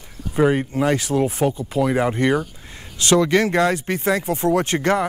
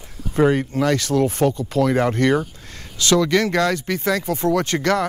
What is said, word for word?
Very nice little focal point out here. So again, guys, be thankful for what you got.